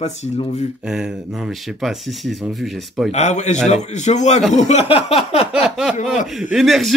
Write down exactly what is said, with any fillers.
pas s'ils l'ont vu. Euh, non, mais je sais pas. Si, si, ils ont vu, j'ai spoil. Ah ouais, je, je vois, gros. Je vois. Énergie.